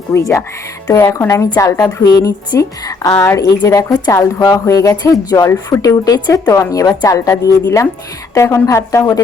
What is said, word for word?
কুইজা। তো এখন আমি চালটা ধুয়ে নিচ্ছি। আর এই যে দেখো চাল ধোয়া হয়ে গেছে, জল ফুটে উঠেছে, তো আমি এবার চালটা দিয়ে দিলাম। তো এখন ভাতটা হতে